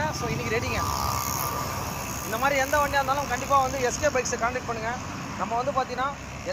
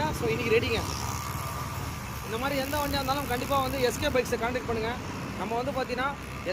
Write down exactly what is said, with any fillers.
So இன்றைக்கி ரெடிங்க. இந்த மாதிரி எந்த வண்டியாக இருந்தாலும் கண்டிப்பாக வந்து எஸ்கே பைக்ஸை கான்டாக்ட் பண்ணுங்கள். நம்ம வந்து பார்த்தீங்கன்னா